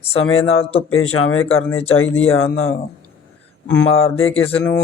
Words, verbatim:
ਸਮੇਂ ਨਾਲ ਧੁੱਪੇ ਛਾਵੇਂ ਕਰਨੇ ਚਾਹੀਦੇ ਹਨ। ਮਾਰਦੇ ਕਿਸ ਨੂੰ